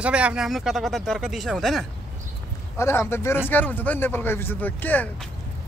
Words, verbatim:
सबै आफ्नो आफ्नो कता कता तर्क दिशा हुँदैन। अरे हामी त बेरोजगार हुन्छ त नेपाल गएपछि त के